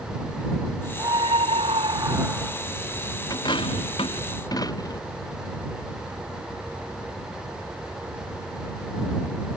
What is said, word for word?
(no speech)